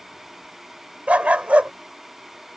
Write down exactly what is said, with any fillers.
(no speech)